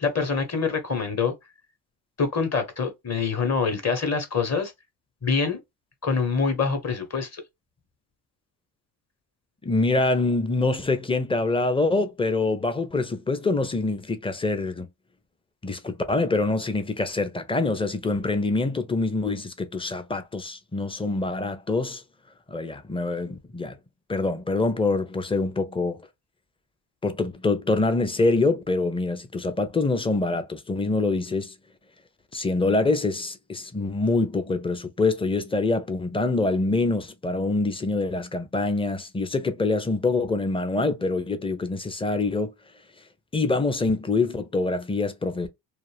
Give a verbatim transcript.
la persona que me recomendó tu contacto me dijo, no, él te hace las cosas bien con un muy bajo presupuesto. Mira, no sé quién te ha hablado, pero bajo presupuesto no significa ser, discúlpame, pero no significa ser tacaño. O sea, si tu emprendimiento, tú mismo dices que tus zapatos no son baratos. A ver, ya, me- ya, perdón, perdón por, por ser un poco, por to- to- tornarme serio, pero mira, si tus zapatos no son baratos, tú mismo lo dices, cien dólares es, es muy poco el presupuesto. Yo estaría apuntando al menos para un diseño de las campañas. Yo sé que peleas un poco con el manual, pero yo te digo que es necesario. Y vamos a incluir fotografías profesionales